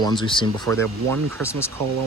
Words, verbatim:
ones we've seen before. They have one Christmas cola,